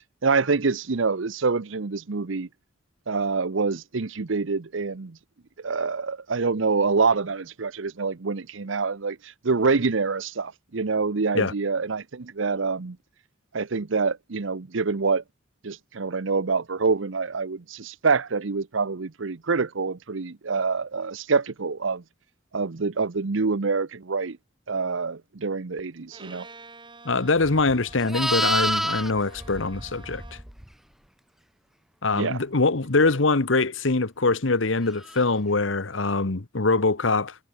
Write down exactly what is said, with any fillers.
And I think it's, you know, it's so interesting with this movie uh, was incubated and uh, I don't know a lot about its production history, like when it came out and like the Reagan era stuff, you know, the Yeah. idea. And I think that, um, I think that, you know, given what just kind of what I know about Verhoeven, I, I would suspect that he was probably pretty critical and pretty uh, uh, skeptical of of the of the new American right uh, during the eighties, you know. Uh, that is my understanding, but I'm I'm no expert on the subject. Um, yeah. th well, there is one great scene, of course, near the end of the film where um, RoboCop